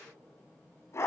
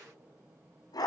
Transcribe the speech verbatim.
(no speech)